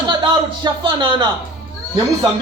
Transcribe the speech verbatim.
Daru Shafanana. Ne Mozambique.